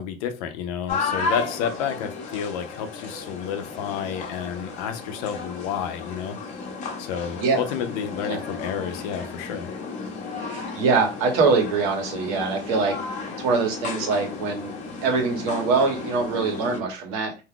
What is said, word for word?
be different, you know? So that setback, I feel like helps you solidify and ask yourself why, you know? So Yeah. ultimately, learning from errors, yeah, for sure. Yeah, I totally agree, honestly. Yeah, and I feel like it's one of those things like when everything's going well, you, you don't really learn much from that.